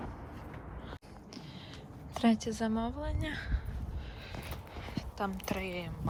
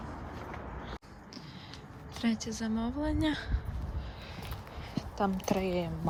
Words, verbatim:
Третє замовлення. Там три